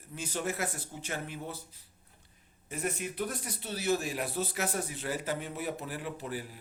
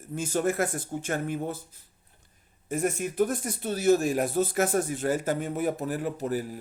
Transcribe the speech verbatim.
mis ovejas escuchan mi voz. Es decir, todo este estudio de las dos casas de Israel también voy a ponerlo por el